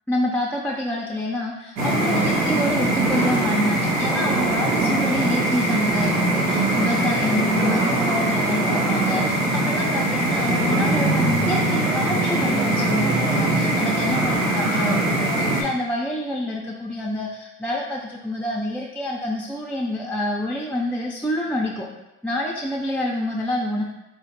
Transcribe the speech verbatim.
நம்ம தாத்தா, பாட்டி காலத்துலலாம் அவங்க இயற்கையோட ஒத்துப்போய் தான் வாழ்ந்தாங்க. ஏன்னா, அவங்க வாழ்க்கை சூழலே இயற்கை சார்ந்ததா இருந்தது. விவசாயம், மரங்களோட வேலை பார்ப்பாங்க. அப்பலாம் பார்த்தீங்கன்னா, அவங்களால இயற்கை காற்று வந்து ஒரு சுத்தம் கிடையாது. அந்த தென்னை மரத்து காற்றா இருக்கட்டும், இல்ல அந்த வயல்கள்ல இருக்கக்கூடிய அந்த வேலை பார்த்துட்டு இருக்கும்போது, அந்த இயற்கையா இருக்க அந்த சூரியன் அ ஒளி வந்து சுள்ளுன்னு அடிக்கும். நானே சின்ன பிள்ளையா இருக்கும்போதெல்லாம் அது உண